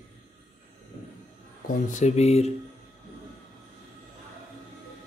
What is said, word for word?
concebir,